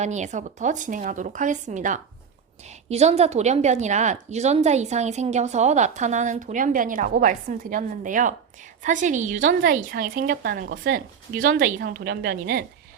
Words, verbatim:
변이에서부터 진행하도록 하겠습니다. 유전자 돌연변이란 유전자 이상이 생겨서 나타나는 돌연변이라고 말씀드렸는데요. 사실 이 유전자 이상이 생겼다는 것은 유전자 이상 돌연변이는